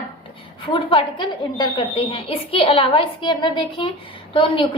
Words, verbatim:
Food particle inter करते हैं। इसके अलावा इसके अंदर देखें तो न्यूक्लियस